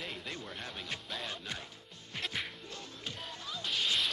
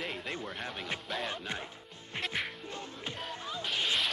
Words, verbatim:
They were having a bad night.